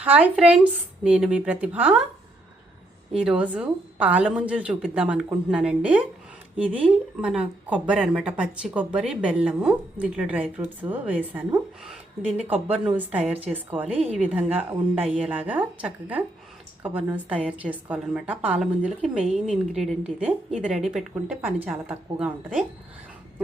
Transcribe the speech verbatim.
Hi friends, నేను మీ ప్రతిభ. ఈరోజు పాల ముంజలు చూపిద్దాం అనుకుంటున్నానండి. ఇది మన కొబ్బరి అనమాట, పచ్చి కొబ్బరి, బెల్లము, దీంట్లో డ్రై ఫ్రూట్స్ వేసాను. దీన్ని కొబ్బరి నూనె తయారు చేసుకోవాలి. ఈ విధంగా ఉండ అయ్యేలాగా చక్కగా కొబ్బరి నూనె తయారు చేసుకోవాలన్నమాట. పాల ముంజలకి మెయిన్ ఇంగ్రీడియంట్ ఇదే. ఇది రెడీ పెట్టుకుంటే పని చాలా తక్కువగా ఉంటుంది.